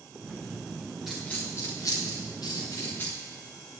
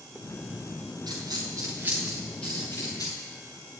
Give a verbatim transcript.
(no speech)